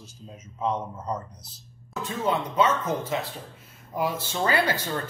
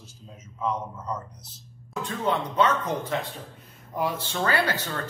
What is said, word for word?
to measure polymer hardness. Two on the Barcol tester. Uh, ceramics are a